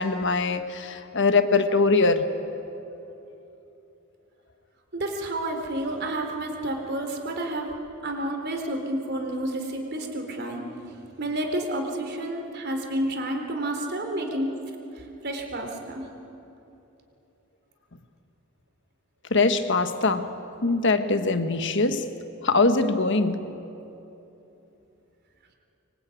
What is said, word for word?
and my uh, repertoire. That's how I feel. I have my staples, but I have I'm always looking for new recipes to try. My latest obsession has been trying to master making f- fresh pasta. Fresh pasta. That is ambitious. How's it going?